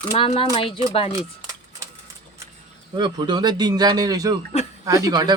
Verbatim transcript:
मामा माइजू बालिज फुटाउँदै दिन जाने रहेछौ आधी घन्टा